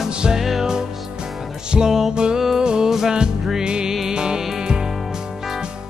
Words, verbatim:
themselves and their slow-moving dreams.